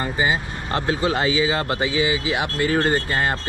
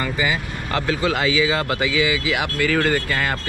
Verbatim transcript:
मांगते हैं। आप बिल्कुल आइएगा, बताइए कि आप मेरी वीडियो देख के आए हैं, आपके